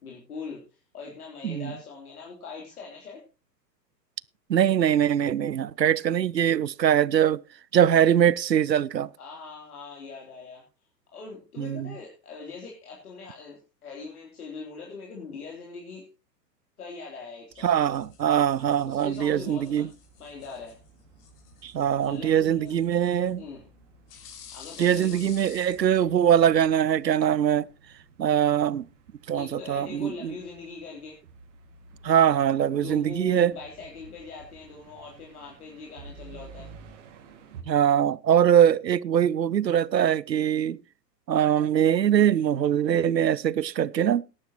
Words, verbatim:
बिल्कुल। और इतना हम्म। मजेदार सॉन्ग है ना, वो काइट्स का है ना शायद। नहीं नहीं नहीं नहीं नहीं, हाँ काइट्स का नहीं, ये उसका है जब जब हैरी मेट सेजल का। हाँ हाँ हाँ, याद आया। और तुम्हें पता हम्म। है अ, जैसे अब तुमने हैरी में से जो बोला तो मेरे को डियर जिंदगी का याद आया एक सॉन्ग। हाँ हाँ हाँ हाँ, उसके सॉन्ग डियर भी बहुत जिंदगी। म- मजेदार है। हाँ मतलब डियर जिंदगी में। हम्म, अगर डियर तुमने जिंदगी में एक वो वाला गाना है, क्या नाम है, आ, कौन एक सा तो था, है देखो लव यू जिंदगी करके, हाँ हाँ लव यू तो वो जिंदगी है। बाईसाइकिल पे जाते हैं दोनों और फिर वहां पे ये गाना चल रहा होता है। हाँ और एक वही वो भी तो रहता है कि आ, मेरे मोहल्ले में ऐसे कुछ करके ना।